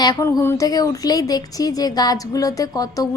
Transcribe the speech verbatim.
এখন ঘুম থেকে উঠলেই দেখছি যে গাছগুলোতে কতগুলো